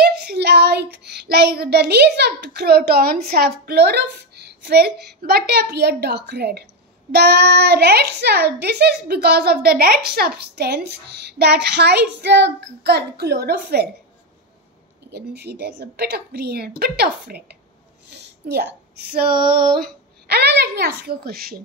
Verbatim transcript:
Like, like the leaves of crotons have chlorophyll but they appear dark red. The red, this is because of the red substance that hides the chlorophyll. You can see there's a bit of green and a bit of red. Yeah, so, and now let me ask you a question.